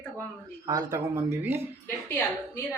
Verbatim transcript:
ಹಾಲು ತಗೊಂಬಂದೀವಿ. ಗಟ್ಟಿ ಹಾಲು ನೀರು